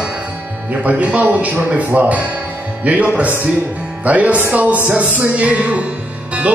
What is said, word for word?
Не поднимал он черный флаг, я ее простил, да и остался с нею.